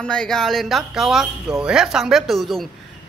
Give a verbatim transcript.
Hôm nay ga lên đắt cao ác, rồi hết xăng bếp từ dùng.